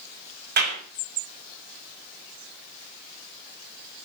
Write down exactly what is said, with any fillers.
(no speech)